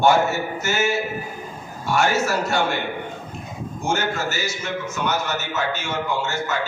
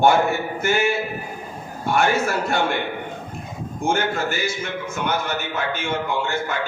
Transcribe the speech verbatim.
और इतने भारी संख्या में पूरे प्रदेश में समाजवादी पार्टी और कांग्रेस पार्टी